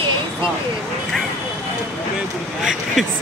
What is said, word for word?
हाँ